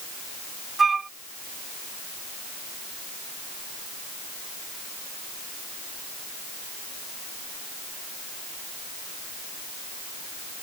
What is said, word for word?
(no speech)